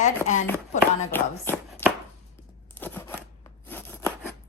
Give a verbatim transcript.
And put on a gloves.